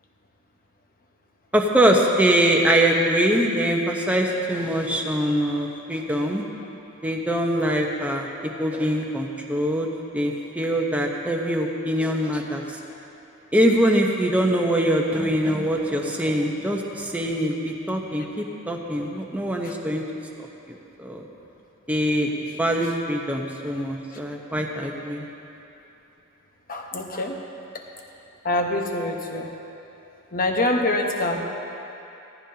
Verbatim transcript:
Of course, eh, I agree. They emphasize too much on uh, freedom. They don't like uh, people being controlled. They feel that every opinion matters. Even if you don't know what you're doing or what you're saying, just be saying it, be talking, keep talking. No, no one is going to stop you. So they value freedom so much. So I quite agree. Okay, I agree to it too. Nigerian parents can